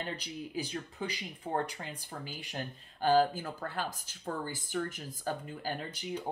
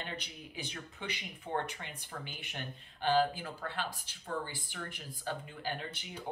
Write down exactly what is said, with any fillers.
energy is you're pushing for transformation, uh, you know, perhaps for a resurgence of new energy